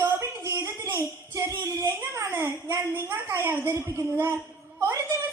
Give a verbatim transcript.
യോബിന്റെ ജീവിതത്തിലെ ചെറിയൊരു രംഗമാണ് ഞാൻ നിങ്ങൾക്കായി അവതരിപ്പിക്കുന്നത്. ഒരു ദിവസം